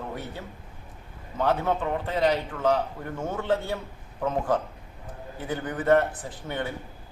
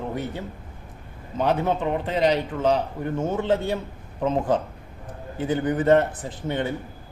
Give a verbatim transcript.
നിർവഹിക്കും. മാധ്യമപ്രവർത്തകരായിട്ടുള്ള ഒരു നൂറിലധികം പ്രമുഖർ ഇതിൽ വിവിധ സെക്ഷനുകളിൽ